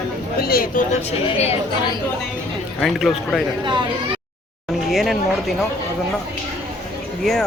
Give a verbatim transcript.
Hand gloves ಕೂಡ ಇದೆ. ನನಗೆ ಏನೇನು ನೋಡ್ತೀನೋ ಅದನ್ನು ಏ